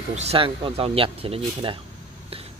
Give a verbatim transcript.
Vùng sang con tàu Nhật thì nó như thế nào.